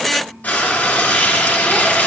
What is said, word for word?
(no speech)